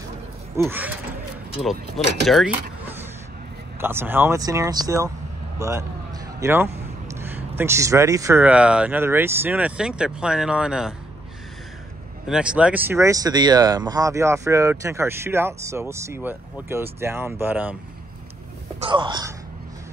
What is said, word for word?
Oof, a little, little dirty. Got some helmets in here still, but you know, I think she's ready for uh, another race soon. I think they're planning on uh, the next Legacy race of the uh, Mojave Off-Road ten car shootout. So we'll see what what goes down. But um, ugh.